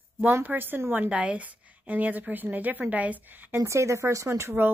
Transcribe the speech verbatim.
one person one dice and the other person a different dice, and say the first one to roll